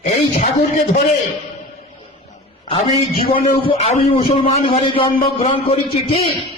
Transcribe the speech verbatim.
এই ঠাকুরকে ধরে আমি জীবনে আমি মুসলমান ঘরে জন্মগ্রহণ করেছি ঠিক,